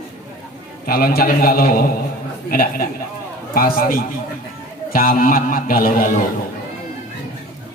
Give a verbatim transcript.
calon-calon galau ada ada pasti camat galau-galau